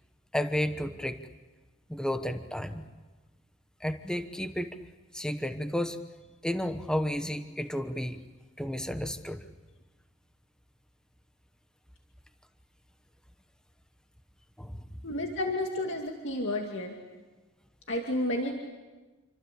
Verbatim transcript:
a way to trick growth and time. And they keep it secret because they know how easy it would be to misunderstood. Misunderstood is the key word here. I think many